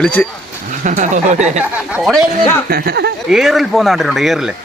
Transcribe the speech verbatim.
വിളിച്ച് ഏറിൽ പോകുന്ന കണ്ടിട്ടുണ്ട്. ഏറില്